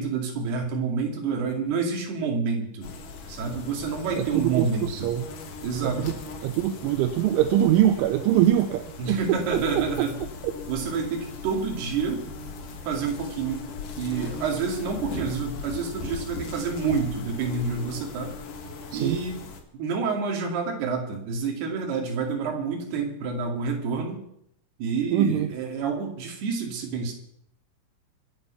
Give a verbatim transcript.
da descoberta, o momento do herói. Não existe um momento, sabe? Você não vai é ter um momento. Construção. Exato. É tudo, é tudo fluido, é tudo, é tudo rio, cara. É tudo rio, cara. Você vai ter que todo dia fazer um pouquinho. E às vezes não um pouquinho, às vezes todo dia você vai ter que fazer muito, dependendo de onde você tá. Sim. E não é uma jornada grata. Isso aí que é verdade. Vai demorar muito tempo para dar algum retorno. E uhum. é, é algo difícil de se pensar.